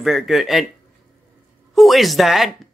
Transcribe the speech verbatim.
Very good. And who is that?